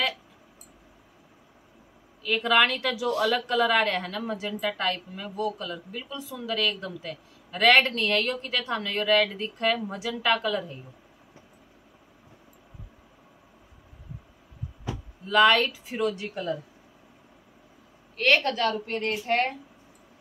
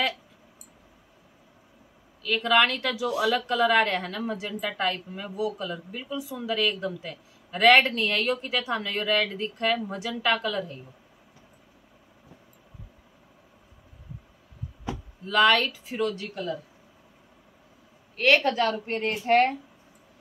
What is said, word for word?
एक रानी तो जो अलग कलर आ रहा है ना मजेंटा टाइप में, वो कलर बिल्कुल सुंदर है एकदम ते। रेड नहीं है यो, किते थामने यो रेड दिखा है, मजेंटा कलर है यो, लाइट फिरोजी कलर। एक हजार रुपये रेट है।